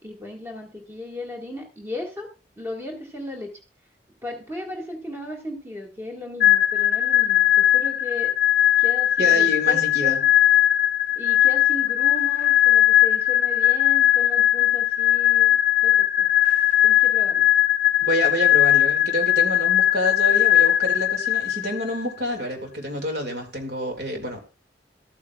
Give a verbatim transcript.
y ponéis la mantequilla y la harina y eso lo viertes en la leche. Pa- puede parecer que no haga sentido, que es lo mismo, pero no es lo mismo. Te juro que queda así Queda ahí más líquido. perfecto y queda sin grumos, como que se disuelve bien, toma un punto así perfecto. Tenéis que probarlo. Voy a, voy a probarlo, ¿eh? Creo que tengo noz moscada todavía, voy a buscar en la cocina. Y si tengo noz moscada, lo haré, porque tengo todos los demás. Tengo, eh, bueno,